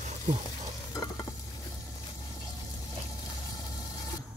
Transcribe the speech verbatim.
Oh.